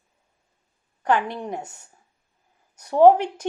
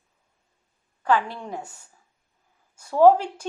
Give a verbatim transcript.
cunningness. Suavity